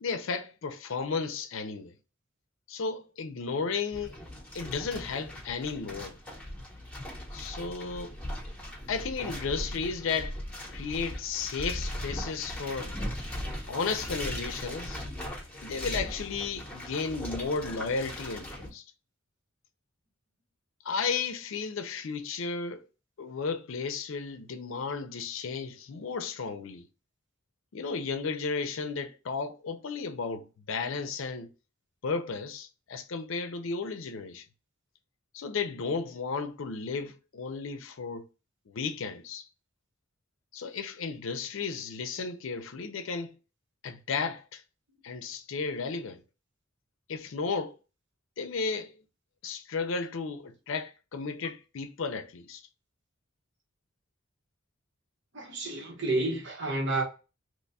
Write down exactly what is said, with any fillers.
they affect performance anyway. So ignoring it doesn't help anymore. So I think industries that create safe spaces for honest conversations, they will actually gain more loyalty and trust. I feel the future workplace will demand this change more strongly. You know, younger generation that talk openly about balance and purpose as compared to the older generation. So they don't want to live only for weekends. So if industries listen carefully, they can adapt and stay relevant. If not, they may struggle to attract committed people at least. Absolutely. And uh,